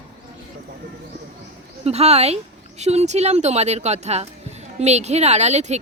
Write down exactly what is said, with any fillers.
ভাই, শুনছিলাম তোমাদের কথা। মেঘের আড়ালে থেকে